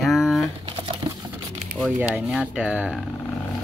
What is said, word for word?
Oh ya, ini ada